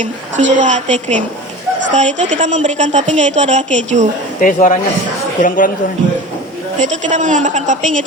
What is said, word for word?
susu U H T cream. Setelah itu kita memberikan topping yaitu adalah keju. Oke, suaranya kurang-kurang suaranya. Itu kita menambahkan topping